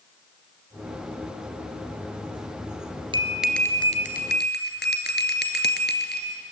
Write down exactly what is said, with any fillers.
(no speech)